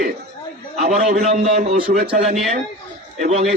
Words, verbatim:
আবারও অভিনন্দন ও শুভেচ্ছা জানিয়ে এবং